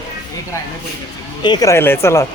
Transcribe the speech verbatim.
एक राहिलंय. चला